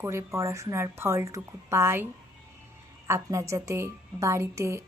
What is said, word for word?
করে পড়াশোনার ফলটুকু পাই, আপনার যাতে বাড়িতে